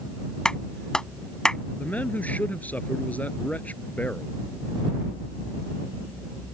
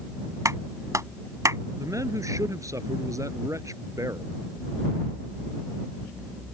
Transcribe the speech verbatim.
The man who should have suffered was that wretch Beryl.